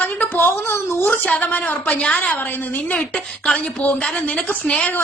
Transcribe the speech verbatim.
കളഞ്ഞിട്ട് പോകുന്നത് നൂറ് ശതമാനം ഉറപ്പാ. ഞാനാ പറയുന്നത്, നിന്നെ ഇട്ട് കളഞ്ഞു പോകും. കാരണം നിനക്ക് സ്നേഹം